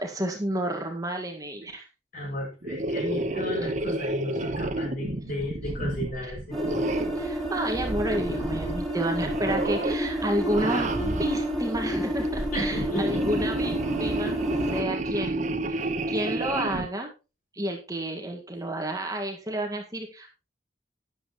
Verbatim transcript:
Eso es normal en ella. Amor, pero es que a mí todas las cosas yo no soy capaz de, de, de cocinar así. Ay, amor, ay, Dios mío, te van a esperar que alguna víctima, alguna víctima sea quien, quien lo haga, y el que, el que lo haga a ese le van a decir,